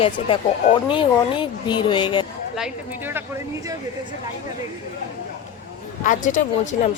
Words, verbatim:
গেছে দেখো অনেক অনেক ভিড় হয়ে গেছে। লাইটে ভিডিওটা করে নিয়ে যাও, যেতে লাইটটা দেখবে। আর যেটা বলছিলাম